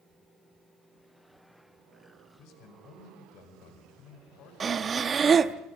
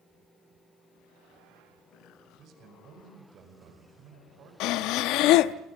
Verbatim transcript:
This can only be done by becoming part of